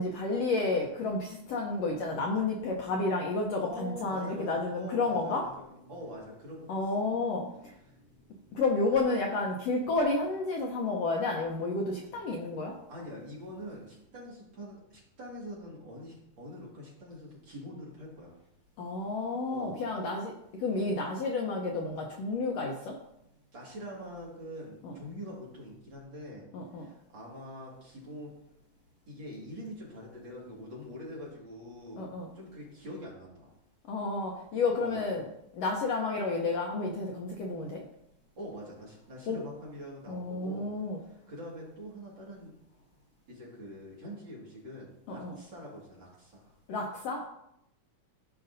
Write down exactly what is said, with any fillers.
발리에 그런 비슷한 거 있잖아. 나뭇잎에 밥이랑 이것저것 반찬 이렇게 놔두는 그런 건가? 어 맞아 그런 거. 어 그럼 요거는 약간 길거리 현지에서 사 먹어야 돼? 아니면 뭐 이것도 식당이 있는 거야? 아니야 이거는 식당에서 파 식당에서는 어느 어느 로컬 식당에서도 기본으로 팔 거야. 어 그냥 나시 그럼 이 나시르막에도 뭔가 종류가 있어? 나시르막은 어. 종류가 보통 있긴 한데 어, 어. 아마 기본 이게 이름이 좀 다른데 내가 그거 너무 오래돼가지고 어, 어. 좀 그게 기억이 안 난다. 어 이거 그러면 나시르막이라고 내가 한번 인터넷에 검색해보면 돼? 어 맞아 나시, 나시르막함이라고 나오고 그 다음에 또 하나 다른 이제 그 현지 음식은 어, 락사라고 있어. 락사 락사?